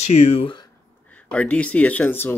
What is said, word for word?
to our D C Essential